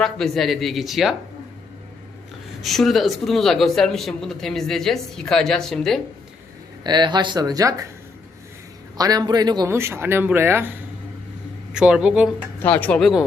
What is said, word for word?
Toprak bezelye diye geçiyor. Şurada ıspıdımıza göstermişim. Bunu da temizleyeceğiz. Yıkayacağız şimdi. Ee, haşlanacak. Annem buraya ne koymuş? Annem buraya çorba koymuş. Ta çorba koymuş.